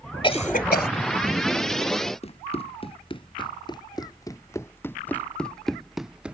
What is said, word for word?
(no speech)